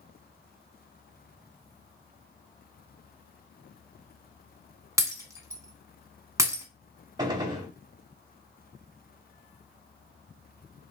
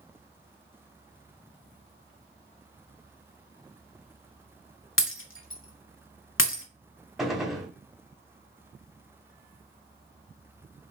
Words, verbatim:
(no speech)